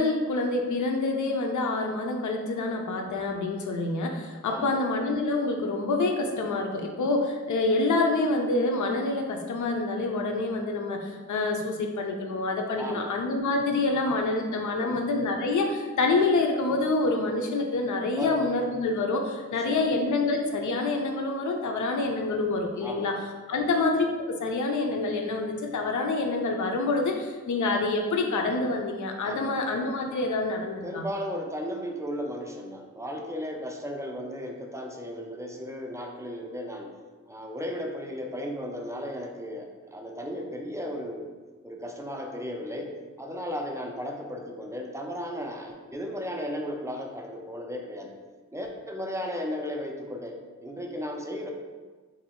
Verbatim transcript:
குழந்தை பிறந்ததே வந்து ஆறு மாதம் கழிச்சு தான் நான் பார்த்தேன் அப்படின்னு சொல்றீங்க. அப்ப அந்த மனநிலை உங்களுக்கு ரொம்பவே கஷ்டமா இருக்கும். இப்போ அ எல்லாருமே வந்து மனநிலை கஷ்டமா இருந்தாலே உடனே வந்து நம்ம அ சூசைட் பண்ணிக்கணும், அத பண்ணிக்கணும். அந்த மாதிரி எல்லாம் மன மனம் வந்து நெறைய தனிமையில இருக்கும்போது ஒரு மனுஷனுக்கு நெறைய உணர்வுகள் வரும். நெறைய எண்ணங்கள், சரியான எண்ணங்களும் வரும், தவறான எண்ணங்களும் வரும் இல்லைங்களா? அந்த மாதிரி உங்களுக்கு சரியான எண்ணங்கள் என்ன வந்துச்சு? தவறான எண்ணங்கள் வரும்பொழுது, நீங்க அத எப்படி கடந்து வந்தீங்க? அத மா அந்த மாதிரி ஏதாவது நடந்திருக்கா? பெரும்பாலும் ஒரு தன்னம்பிக்கை உள்ள மனுஷன் தான். வாழ்க்கையிலே கஷ்டங்கள் வந்து இருக்கத்தான் செய்யும் என்பதை சிறு நாட்களில் இருந்தே நான் அ உறைவிடப் பள்ளியிலே பயின்று வந்ததுனால, எனக்கு அந்த தனிமை பெரிய ஒரு ஒரு கஷ்டமாக தெரியவில்லை. அதனால் அதை நான் பழக்கப்படுத்திக் கொண்டேன். தவறான எதிர்மறையான எண்ணங்களுக்குள்ளாக கடந்து போனதே கிடையாது. நேர்மறையான எண்ணங்களை வைத்துக் கொண்டேன். இன்றைக்கு நாம் செய்கிற